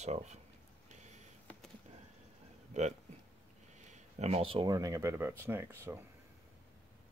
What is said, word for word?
myself. But I'm also learning a bit about snakes, so